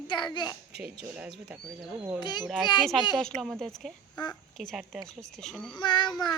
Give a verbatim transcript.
Train চলে আসবে, তারপরে যাবো ভোরপুর। আর কে ছাড়তে আসলো আমাদের আজকে? কে ছাড়তে আসলো স্টেশনে?